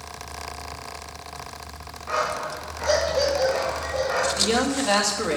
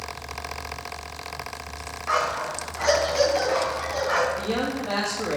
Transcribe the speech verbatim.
Young to aspirate.